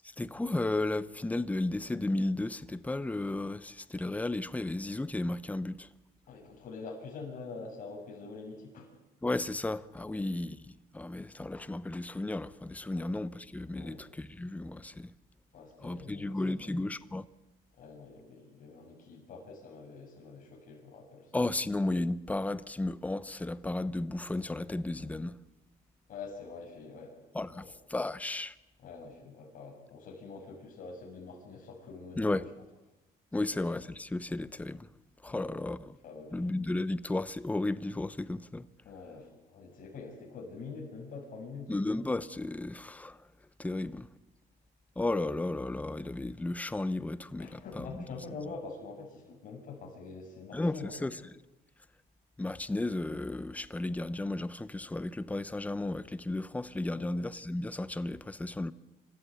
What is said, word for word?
C'était quoi euh, la finale de L D C deux mille deux? C'était pas le. C'était le Real et je crois qu'il y avait Zizou qui avait marqué un but. Ah, mais contre Leverkusen, là, sa reprise de volée mythique. Ouais, c'est ça. Ah oui. Ah mais attends, là tu me rappelles des souvenirs là. Enfin des souvenirs non, parce que mais des trucs que j'ai vus, moi, c'est Ah, c'était reprise du incroyable. volet pied gauche, je crois. Ah, non, il avait, il avait un équilibre parfait, ça m'avait, ça m'avait choqué, je me rappelle. Oh, C'était... sinon, moi, il y a une parade qui me hante, c'est la parade de Buffon sur la tête de Zidane. Ouais, c'est vrai, il fait, ouais, Oh la vache. ouais, non, il fait une vraie parade. Bon, celle qui manque le plus, c'est celle de Martinez sur Ouais. Koulibaly, je pense. Oui, c'est vrai, celle-ci aussi, elle est terrible. Oh là là. Ah ouais, Le but de la victoire, c'est horrible d'y penser comme ça. ouais, on était quoi, il restait quoi, deux minutes, même pas trois minutes? Mais même pas, c'était pff, terrible. Oh là là là là, il avait le champ libre et tout, mais il a pas Marque un peu la joie parce qu'en fait, ils se foutent même pas, enfin, c'est c'est Ah non, c'est normal en ça, fait. c'est... Martinez, euh, je sais pas, les gardiens, moi j'ai l'impression que ce soit avec le Paris Saint-Germain ou avec l'équipe de France, les gardiens adverses, ils aiment bien sortir les prestations.